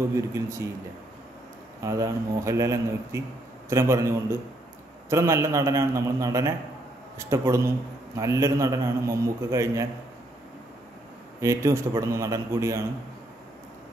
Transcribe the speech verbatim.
ഒരിക്കലും ചെയ്യില്ല. അതാണ് മോഹൻലാൽ എന്ന വ്യക്തി. ഇത്രയും പറഞ്ഞുകൊണ്ട്, ഇത്ര നല്ല നടനാണ്, നമ്മൾ നടനെ ഇഷ്ടപ്പെടുന്നു, നല്ലൊരു നടനാണ്. മമ്മൂക്ക കഴിഞ്ഞാൽ ഏറ്റവും ഇഷ്ടപ്പെടുന്ന നടൻ കൂടിയാണ്.